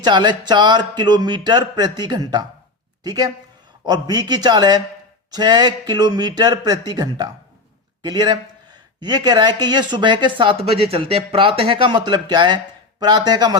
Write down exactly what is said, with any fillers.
चाल है चार किलोमीटर प्रति घंटा, ठीक है, और बी की चाल है छह किलोमीटर प्रति घंटा। क्लियर है? ये कह रहा है कि ये सुबह के सात बजे चलते हैं। प्रातः का मतलब क्या है? प्रातः का मतलब